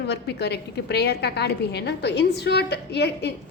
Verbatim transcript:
Work भी करें, क्योंकि प्रेयर का कार्ड भी है ना। तो इन शॉर्ट ये